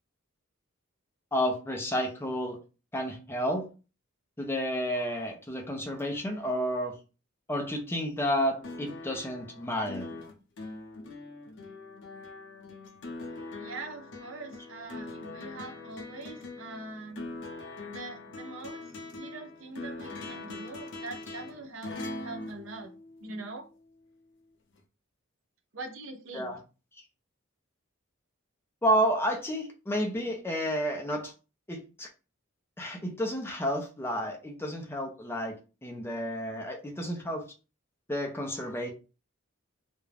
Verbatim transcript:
of recycle can help to the to the conservation, or or do you think that it doesn't matter? Yeah, of course. Uh, if we have always uh, the the most little thing that we can do, that that will help help a lot. You know. What do you think? Yeah. Well, I think maybe uh, not. It it doesn't help like it doesn't help like in the it doesn't help the conservation